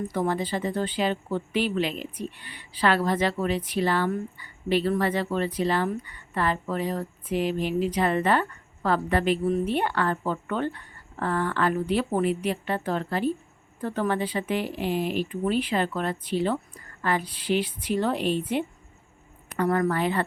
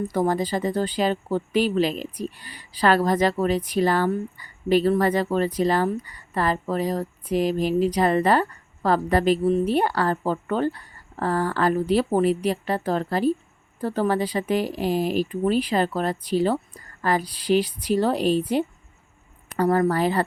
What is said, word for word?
তোমাদের সাথে তো শেয়ার করতেই ভুলে গেছি। শাক ভাজা করেছিলাম, বেগুন ভাজা করেছিলাম, তারপরে হচ্ছে ভেন্ডি ঝালদা, পাবদা বেগুন দিয়ে আর পটল আলু দিয়ে পনির দিয়ে একটা তরকারি। তো তোমাদের সাথে এইটুকুনি শেয়ার করার ছিল। আর শেষ ছিল এই যে আমার মায়ের হাত